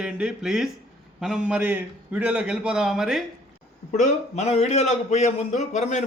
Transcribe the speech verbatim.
చేయండి ప్లీజ్. మనం మరి వీడియోలోకి వెళ్ళిపోదామా? మరి ఇప్పుడు మనం వీడియోలోకి పోయే ముందు కొరమేను